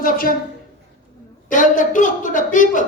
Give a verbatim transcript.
Option. Tell the truth to the people.